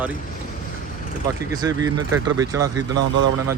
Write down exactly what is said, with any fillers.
ਸਾਰੀ। ਤੇ ਬਾਕੀ ਕਿਸੇ ਵੀਰ ਨੇ ਟਰੈਕਟਰ ਵੇਚਣਾ ਖਰੀਦਣਾ ਹੁੰਦਾ ਤਾਂ ਆਪਣੇ ਨਾਲ